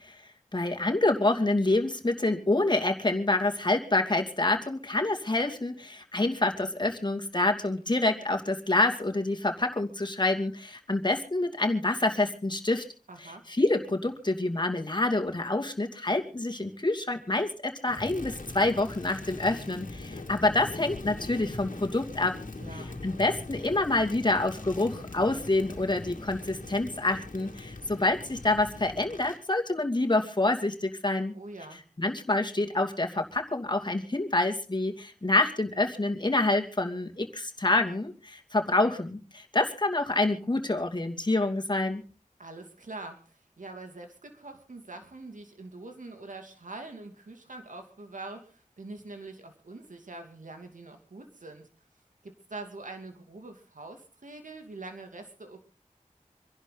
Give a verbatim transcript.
Bei angebrochenen Lebensmitteln ohne erkennbares Haltbarkeitsdatum kann es helfen, einfach das Öffnungsdatum direkt auf das Glas oder die Verpackung zu schreiben, am besten mit einem wasserfesten Stift. Aha. Viele Produkte wie Marmelade oder Aufschnitt halten sich im Kühlschrank meist etwa ein bis zwei Wochen nach dem Öffnen. Aber das hängt natürlich vom Produkt ab. Ja. Am besten immer mal wieder auf Geruch, Aussehen oder die Konsistenz achten. Sobald sich da was verändert, sollte man lieber vorsichtig sein. Oh ja. Manchmal steht auf der Verpackung auch ein Hinweis wie nach dem Öffnen innerhalb von x Tagen verbrauchen. Das kann auch eine gute Orientierung sein. Alles klar. Ja, bei selbstgekochten Sachen, die ich in Dosen oder Schalen im Kühlschrank aufbewahre, bin ich nämlich oft unsicher, wie lange die noch gut sind. Gibt es da so eine grobe Faustregel, wie lange Reste